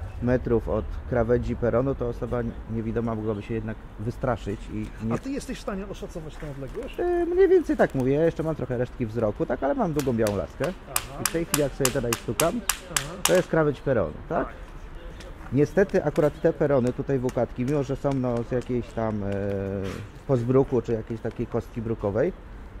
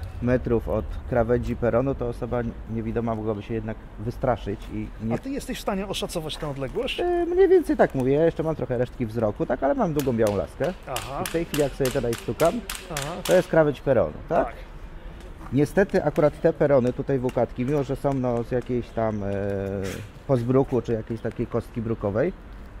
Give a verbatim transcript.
metrów od krawędzi peronu, to osoba niewidoma mogłaby się jednak wystraszyć. I nie... A Ty jesteś w stanie oszacować tę odległość? Yy, mniej więcej tak mówię, ja jeszcze mam trochę resztki wzroku, tak, ale mam długą białą laskę. Aha. I w tej chwili jak sobie tutaj stukam, Aha. to jest krawędź peronu, tak? tak? Niestety akurat te perony tutaj w Układki, mimo że są no, z jakiejś tam e, pozbruku czy jakiejś takiej kostki brukowej,